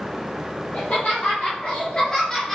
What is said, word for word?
(no speech)